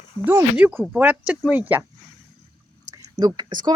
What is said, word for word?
Donc, du coup, pour la petite Moïka, donc, ce qu'on